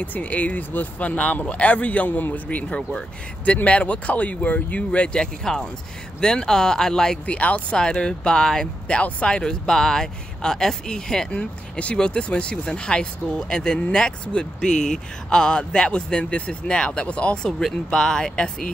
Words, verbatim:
nineteen eighties was phenomenal. Every young woman was reading her work. Didn't matter what color you were, you read Jackie Collins. Then uh, I liked The Outsider by The Outsiders by uh, F E Hinton, and she wrote this when she was in high school. And then next would be uh, That Was Then, This Is Now. That was also written by F E